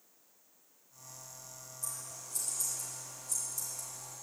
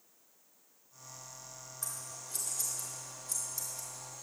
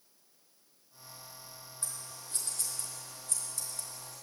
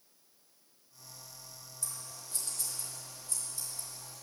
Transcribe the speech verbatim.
(no speech)